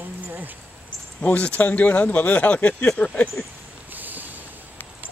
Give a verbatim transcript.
What was the tongue doing, hon? Well, yeah, right.